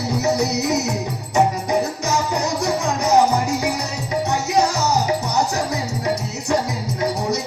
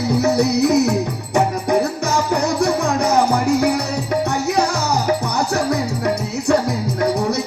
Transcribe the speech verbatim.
மனமிருந்தா போதுமடா மடியிலே ஐயா பாசம் என்ன நேசம் என்ன